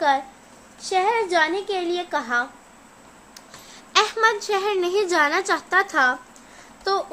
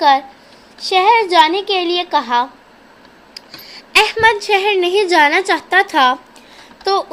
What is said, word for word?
कर शहर जाने के लिए कहा। अहमद शहर नहीं जाना चाहता था तो